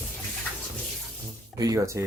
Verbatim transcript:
여기가 제